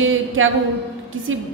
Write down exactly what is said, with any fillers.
क्या वो किसी